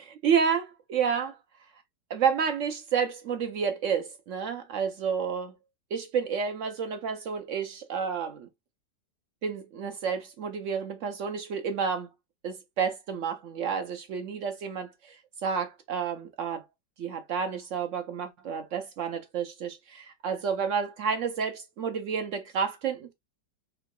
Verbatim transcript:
Ja, ja. Wenn man nicht selbst motiviert ist, ne? Also, ich bin eher immer so 'ne Person, ich, ähm, bin 'ne selbstmotivierende Person. Ich will immer das Beste machen, ja? Also, ich will nie, dass jemand sagt, ähm: „Ah, die hat da nicht sauber gemacht oder das war nicht richtig.“ Also, wenn man keine selbstmotivierende Kraft hinten